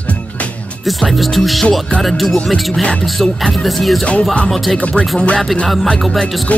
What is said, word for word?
This life is too short, gotta do what makes you happy. So after this year's over, I'ma take a break from rapping. I might go back to school.